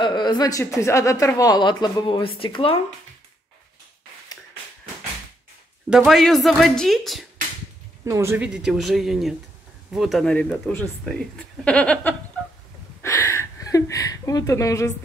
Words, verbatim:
значит, оторвала от лобового стекла. Давай ее заводить. Ну, уже, видите, уже ее нет. Вот она, ребята, уже стоит. Вот она уже стоит.